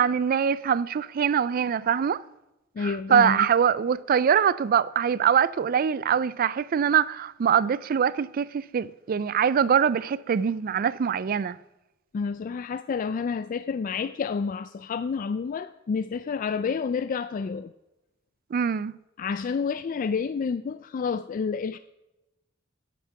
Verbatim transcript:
عن الناس، هنشوف هنا وهنا، فاهمه؟ ايوه فاهمك. والطياره هتبقى هيبقى وقت قليل قوي، فاحس ان انا ما قضيتش الوقت الكافي في، يعني عايزه اجرب الحته دي مع ناس معينه. انا بصراحه حاسه لو انا هسافر معاكي او مع صحابنا عموما نسافر عربيه ونرجع طياره، امم عشان واحنا راجعين بنكون خلاص ال-